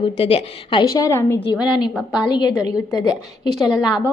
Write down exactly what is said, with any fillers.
ಐಷಾರಾಮಿ ಜೀವನ ನಿಮ್ಮ ಪಾಲಿಗೆ ದೊರೆಯುತ್ತದೆ. ಇಷ್ಟೆಲ್ಲ ಲಾಭ